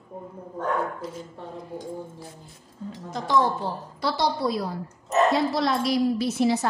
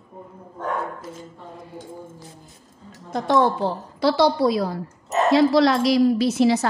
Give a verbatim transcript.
Totoo po. Totoo po yun. Yan po lagi yung sinasabi.